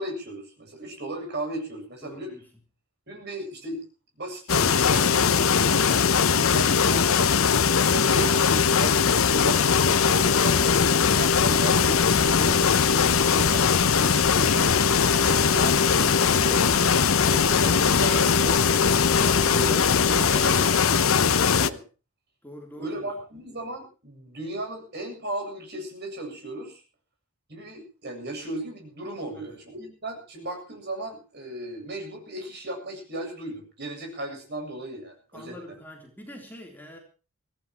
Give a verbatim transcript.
içiyoruz. Mesela üç dolar bir kahve içiyoruz. Mesela dün, dün bir işte basit Doğru, doğru. Böyle baktığımız zaman dünyanın en pahalı ülkesinde çalışıyoruz gibi bir, yani yaşıyoruz gibi bir durum oluyor. Evet. O yüzden şimdi baktığım zaman e, mecbur bir ek iş yapma ihtiyacı duydum. Gelecek kaygısından dolayı yani. Anladım kanka. Bir de şey e,